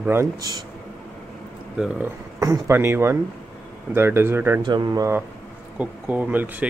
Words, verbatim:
brunch, the paneer one, the dessert and some uh, cocoa milkshake.